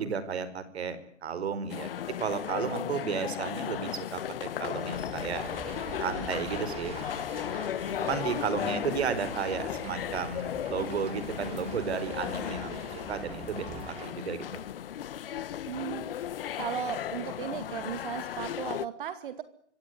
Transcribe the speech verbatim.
Juga kayak pakai kalung ya, tapi kalau kalung aku biasanya lebih suka pakai kalung yang kayak rantai gitu sih. Cuman di kalungnya itu dia ada kayak semacam logo gitu kan, logo dari anime yang aku suka dan itu biasa dipakai juga gitu. Kalau untuk ini kayak misalnya sepatu atau tas itu